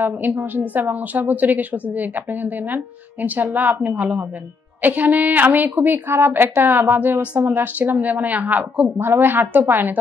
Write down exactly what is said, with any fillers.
Information দিচ্ছে এবং সর্বোচ্চ রিকোয়েস্ট করছে যে আপনি এখান থেকে নেন, ইনশাল্লাহ আপনি ভালো হবেন। এখানে আমি খুবই খারাপ একটা বাজে অবস্থার মধ্যে আসছিলাম, যে মানে খুব ভালোভাবে হাঁটতেও পারিনি।